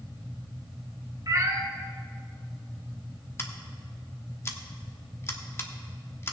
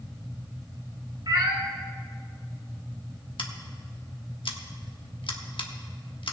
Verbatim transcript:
(no speech)